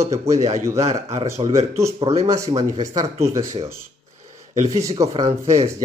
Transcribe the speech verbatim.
te puede ayudar a resolver tus problemas y manifestar tus deseos. El físico francés